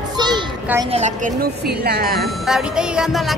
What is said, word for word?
Sí. Caen en la que no fila. Ahorita llegando a la